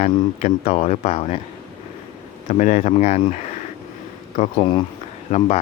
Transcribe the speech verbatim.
งานกันต่อหรือเปล่าเนี่ยถ้าไม่ได้ทำงานก็คงลำบาก